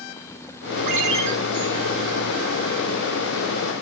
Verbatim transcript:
(no speech)